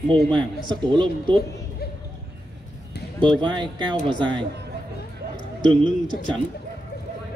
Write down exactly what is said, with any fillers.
màu mảng, sắc tố lông tốt, bờ vai cao và dài, đường lưng chắc chắn.